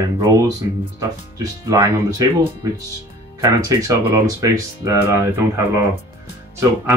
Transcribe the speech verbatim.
and rolls and stuff just lying on the table, which kind of takes up a lot of space that I don't have a lot of. So I'm